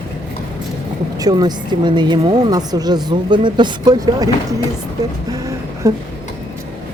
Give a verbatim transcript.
Копченості ми не їмо, у нас вже зуби не дозволяють їсти.